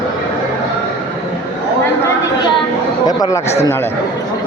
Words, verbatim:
Paper ಹಾಕಿಸ್ತೀನಿ ನಾಳೆ.